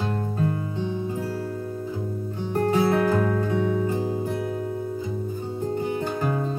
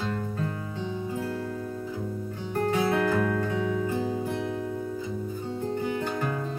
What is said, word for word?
(no speech)